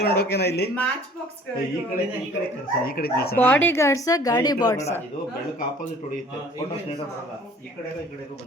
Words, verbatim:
ಓಕೆನಾ ಇಲ್ಲಿ match box ಈ ಕಡೆ ಈ ಕಡೆ ಕಳ್ಸ ಈ ಕಡೆ ಕಳ್ಸ ಬಾಡಿ ಗಾರ್ಡ್ಸ್ ಗಾಡಿ ಬಾರ್ಡ್ಸ್ ಇದು ಬೆಳಕು ಆಪೋಸಿಟ್ ಹೊಡೆಯುತ್ತೆ ಫೋಟೋಸ್ ನೇರ ಬರಲ್ಲ ಈ ಕಡೆಗೆ ಈ ಕಡೆಗೆ